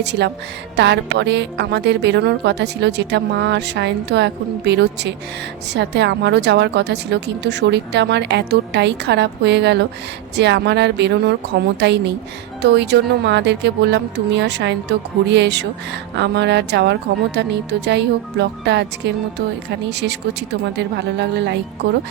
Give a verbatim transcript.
ছিলাম। তারপরে আমাদের বেরোনোর কথা ছিল, যেটা মা আর সায়ন্ত এখন বেরোচ্ছে, সাথে আমারও যাওয়ার কথা ছিল, কিন্তু শরীরটা আমার এতটাই খারাপ হয়ে গেল যে আমার আর বেরোনোর ক্ষমতাই নেই। তো ওই জন্য মাদেরকে বললাম তুমি আর সায়ন্ত ঘুরিয়ে এসো, আমার আর যাওয়ার ক্ষমতা নেই। তো যাই হোক, ব্লগটা আজকের মতো এখানেই শেষ করছি। তোমাদের ভালো লাগলে লাইক করো।